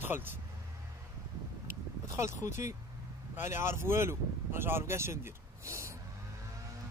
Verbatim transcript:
دخلت دخلت خوتي ماني عارف والو، مانيش عارف كاع شندير.